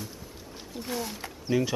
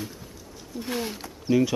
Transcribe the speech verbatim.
หนึ่ง